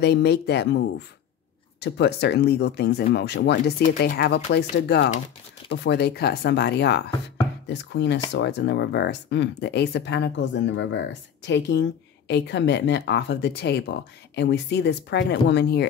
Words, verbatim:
they make that move to put certain legal things in motion, wanting to see if they have a place to go before they cut somebody off. This Queen of Swords in the reverse. Mm, the Ace of Pentacles in the reverse. Taking a commitment off of the table. And we see this pregnant woman here